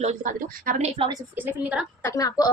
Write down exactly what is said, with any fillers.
Close दिखा देती हूँ। यहाँ पे मैंने एक फ्लावर इसलिए फिल नहीं करा ताकि मैं आपको